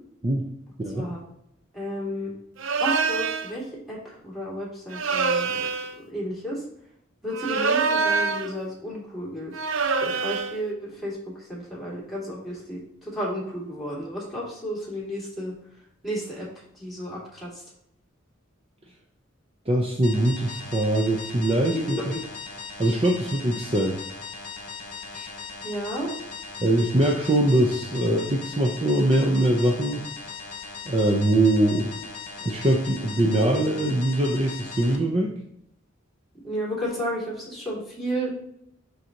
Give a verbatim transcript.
Uh, Und ja. zwar, ähm, was glaubst du, welche App oder Website oder Ähnliches wird zu den Lebens seinen User als uncool gilt? Als Beispiel, Facebook ist ja mittlerweile ganz obviously total uncool geworden. So, was glaubst du, ist so die nächste, nächste App, die so abkratzt? Das ist eine gute Frage. Vielleicht wird, also ich glaube, das wird X sein. Ja. Also ich merke schon, dass äh, X macht immer mehr und mehr Sachen, äh, wo ich glaube, die binale Userbase ist sowieso weg. Ja, ich wollte gerade sagen, ich glaube, es ist schon viel